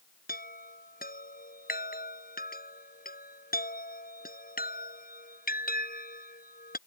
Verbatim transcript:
(no speech)